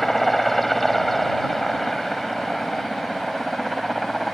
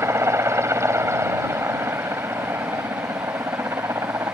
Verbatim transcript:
(no speech)